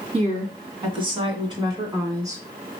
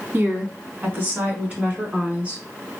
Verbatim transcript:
Here, at the site which met her eyes,